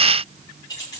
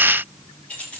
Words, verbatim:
(no speech)